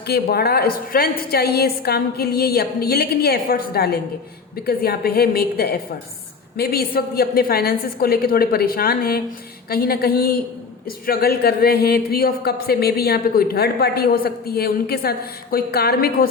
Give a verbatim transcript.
के बड़ा स्ट्रेंथ चाहिए इस काम के लिए, ये अपने ये लेकिन ये एफर्ट्स डालेंगे, बिकॉज यहाँ पे है make the efforts. May be इस वक्त ये अपने फाइनेंसेस को लेके थोड़े परेशान हैं, कहीं ना कहीं स्ट्रगल कर रहे हैं। थ्री ऑफ कप से मे बी यहाँ पे कोई थर्ड पार्टी हो सकती है, उनके साथ कोई कार्मिक हो